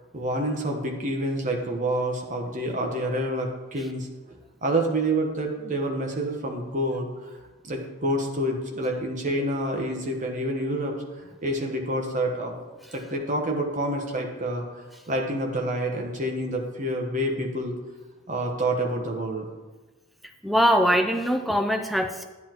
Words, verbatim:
Warnings of big events like wars or the, or the arrival of kings. Others believed that they were messages from God, like gods to it, like in China, Egypt, and even Europe's ancient records that uh, like they talk about comets like uh, lighting up the light and changing the fear way people uh, thought about the world. Wow, I didn't know comets had